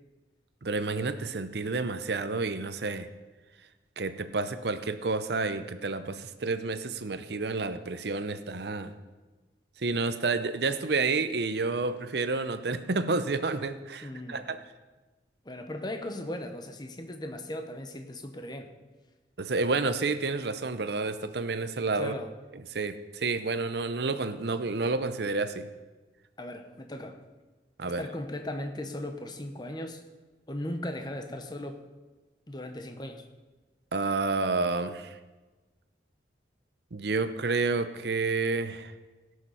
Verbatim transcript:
Pero imagínate sentir demasiado y no sé, que te pase cualquier cosa y que te la pases tres meses sumergido en la depresión, está... Sí, no, está, ya, ya estuve ahí y yo prefiero no tener emociones. Mm, bueno, pero también hay cosas buenas, ¿no? O sea, si sientes demasiado, también sientes súper bien. Sí, bueno, sí, tienes razón, ¿verdad? Está también ese lado. Claro. Sí, sí, bueno, no, no lo, con- no, no lo consideré así. A ver, me toca. A Estar ver. completamente solo por cinco años o nunca dejar de estar solo durante cinco años. Ah, yo creo que...